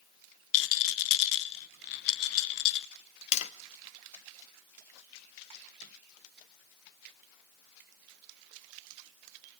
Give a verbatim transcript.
(no speech)